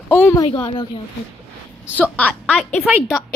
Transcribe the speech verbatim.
Oh my god, okay, okay. So I, I, if I die.